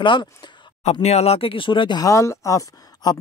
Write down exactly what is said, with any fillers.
फिलहाल अपने इलाके की सूरत हाल आप